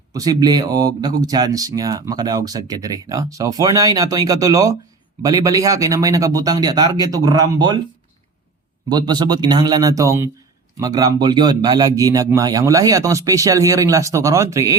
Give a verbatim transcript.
posible o dakog chance nga makadaog sad ka dire, no? So four nine atong ikatulo, bali-baliha kay na may nakabutang dia target og rumble. But pasabot kinahanglan natong mag-rumble yon. Bahala ginagmay. Ang ulahi atong special hearing last to karon three eight